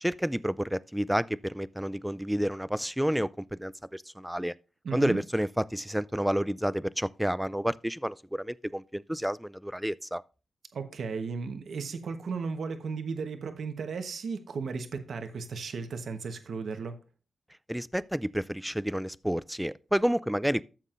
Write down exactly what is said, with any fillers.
Cerca di proporre attività che permettano di condividere una passione o competenza personale. Quando le Mh-mh. persone infatti si sentono valorizzate per ciò che amano, partecipano sicuramente con più entusiasmo e naturalezza. Okay, mhmm, e se qualcuno non vuole condividere i propri interessi, come rispettare questa scelta senza escluderlo? Rispetta chi preferisce di non esporsi, poi comunque magari